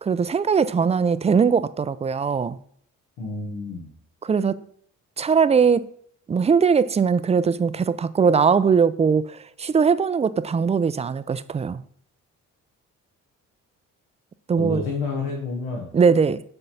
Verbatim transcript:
그래도 생각의 전환이 되는 것 같더라고요. 음. 그래서 차라리 뭐 힘들겠지만 그래도 좀 계속 밖으로 나와 보려고 시도해 보는 것도 방법이지 않을까 싶어요. 저도 너무, 생각을 해보면 네네.